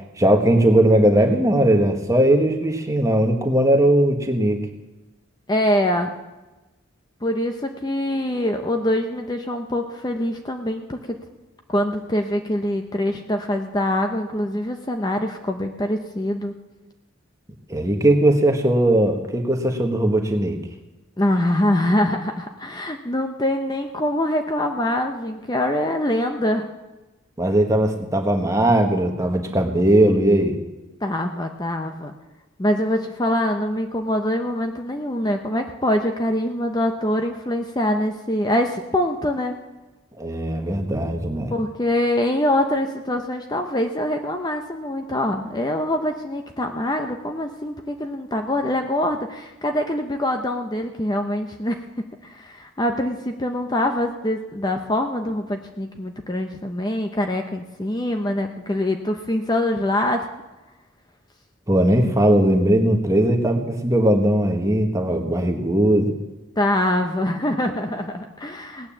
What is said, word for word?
Já o que a gente jogou no Mega Drive, não, era só ele e os bichinhos lá. O único humano era o Tinique. É, por isso que o dois me deixou um pouco feliz também, porque quando teve aquele trecho da fase da água, inclusive o cenário ficou bem parecido. E aí, o que que você achou? O que que você achou do Robotnik? Não tem nem como reclamar, Jim Carrey é lenda. Mas aí tava, tava magro, tava de cabelo, e aí? Tava, tava. Mas eu vou te falar, não me incomodou em momento nenhum, né? Como é que pode o carisma do ator influenciar nesse, a esse ponto, né? É verdade, né? Porque em outras situações talvez eu reclamasse muito, ó. Eu, o Robotnik tá magro? Como assim? Por que que ele não tá gordo? Ele é gordo? Cadê aquele bigodão dele que realmente, né? A princípio não tava de- da forma do Robotnik muito grande também, careca em cima, né? Com aquele tufinho só dos lados. Pô, nem falo, eu lembrei no três ele tava com esse bigodão aí, tava barrigudo. Tava.